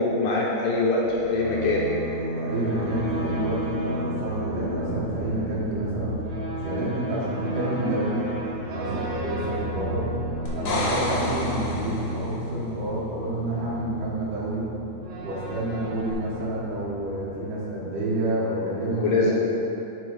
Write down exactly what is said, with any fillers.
موجود معاك في أي وقت وفي أي مكان. أكيد يعني مش لازم وقت معين مثلًا يعني مثلًا في أي مكان كده مثلًا، كمان أنت عشان تتكلم كلام مثلًا أو ترسل خطابة، أنا باحاول أفصل عن البيت أو أفصل من الحوار كله إن أنا هاعمل مكالمة دوري، واستنى دوري مثلًا لو في ناس قبليّا واكلمهم ولازم تاني.